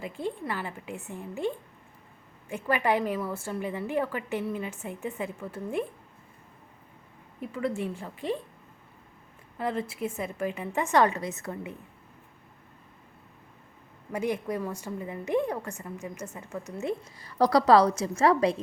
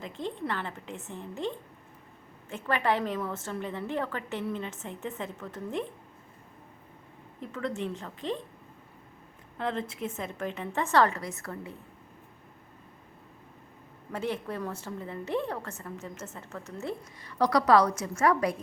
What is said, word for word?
వరకు నానబెట్టేసేయండి. ఎక్కువ టైం ఏం అవసరం లేదండి, ఒక టెన్ మినిట్స్ అయితే సరిపోతుంది. ఇప్పుడు దీంట్లోకి మన రుచికి సరిపోయేటంత సాల్ట్ వేసుకోండి. మరి ఎక్కువ ఏం అవసరం లేదండి, ఒక సగం చెంచా సరిపోతుంది. ఒక పావు చెంచా బేకింగ్